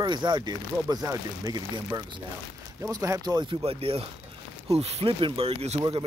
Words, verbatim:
Burgers out there, the robots out there making again burgers now. Then what's gonna happen to all these people out there who's flipping burgers, who work at